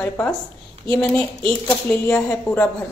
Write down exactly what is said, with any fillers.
हमारे पास ये मैंने एक कप ले लिया है पूरा भर